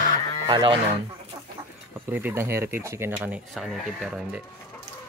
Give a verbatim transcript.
Akala ko noon, upgraded ng heritage chicken na kani, sa kanitib pero hindi.